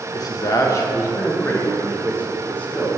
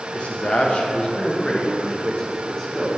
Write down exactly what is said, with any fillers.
This is Ash. There's very pretty, but it's, it's still